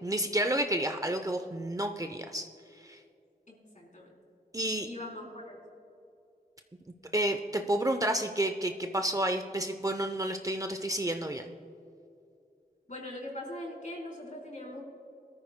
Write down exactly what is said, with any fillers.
Ni siquiera lo que querías, algo que vos no querías. Y eh, te puedo preguntar así qué, qué, qué pasó ahí específico, no, no, le estoy, no te estoy siguiendo bien. Bueno, lo que pasa es que nosotros teníamos